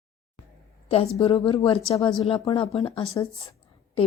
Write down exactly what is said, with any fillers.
त्याचबरोबर वरच्या बाजूला पण आपण असंच